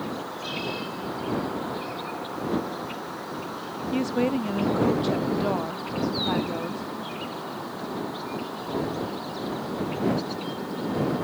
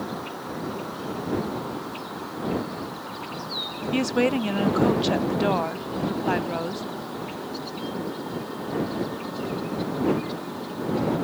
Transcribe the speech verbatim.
He is waiting in a coach at the door, replied Rose.